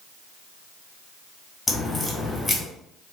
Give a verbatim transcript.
(no speech)